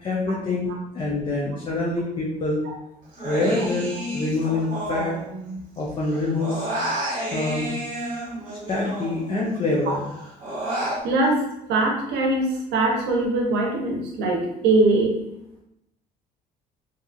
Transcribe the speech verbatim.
everything, and then suddenly people, wherever removing fat often removes um, stability and flavor. Plus, fat carries fat soluble vitamins like A,